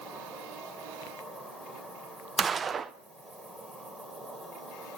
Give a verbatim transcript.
(no speech)